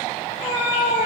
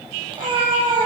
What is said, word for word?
(no speech)